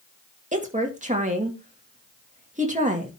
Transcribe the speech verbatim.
It's worth trying. He tried.